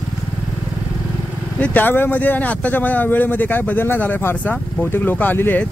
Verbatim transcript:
त्यावेळेमध्ये आणि आत्ताच्या वेळेमध्ये काय बदल नाही झालाय फारसा. बहुतेक लोक आलेले आहेत.